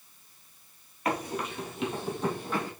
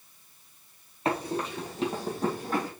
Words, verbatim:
(no speech)